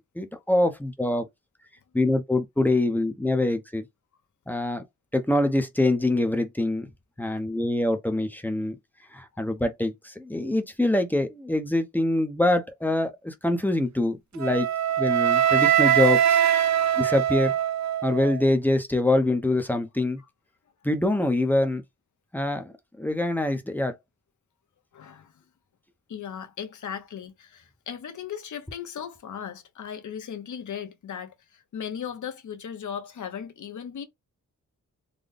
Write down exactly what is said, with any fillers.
It of jobs we know to, today will never exist. Uh, Technology is changing everything, and A I automation and robotics. It feel like a exiting, but uh, it's confusing too. Like, will traditional jobs disappear, or will they just evolve into the something we don't know even uh, recognized? Yeah. Yeah, exactly. Everything is shifting so fast. I recently read that many of the future jobs haven't even been